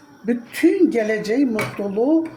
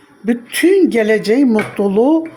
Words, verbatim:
bütün geleceği mutluluğu